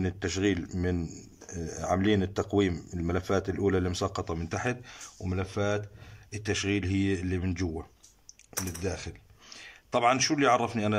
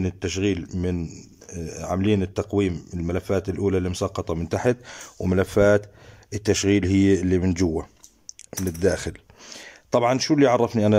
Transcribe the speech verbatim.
التشغيل من عاملين التقويم الملفات الأولى اللي مسقطة من تحت، وملفات التشغيل هي اللي من جوا من الداخل. طبعا شو اللي عرفني أنا